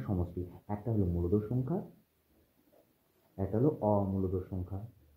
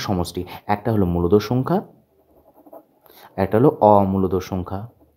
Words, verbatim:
সমষ্টি, একটা হলো মূলদ সংখ্যা, একটা হলো অমূলদ সংখ্যা।